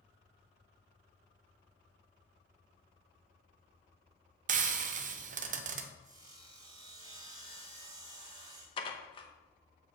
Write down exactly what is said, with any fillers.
(no speech)